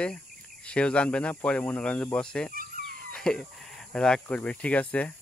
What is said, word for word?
সেও জানবে না, পরে মনে করেন যে বসে রাগ করবে। ঠিক আছে।